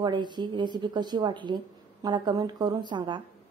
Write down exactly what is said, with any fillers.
वड्याची recipe कशी वाटली मला कमेंट करून सांगा।